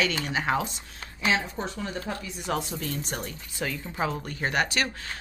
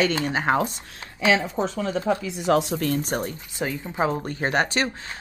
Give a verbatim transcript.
in the house. And of course, one of the puppies is also being silly, so you can probably hear that too.